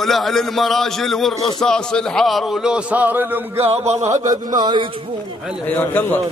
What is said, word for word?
ولأهل المراجل والرصاص الحار ولو صار المقابل أبد ما يجفون. حياك الله.